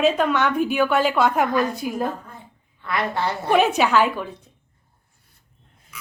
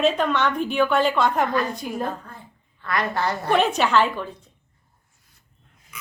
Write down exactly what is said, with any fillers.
আরে তো মা ভিডিও কলে কথা বলছিল, হাই হাই করেছে হাই করেছে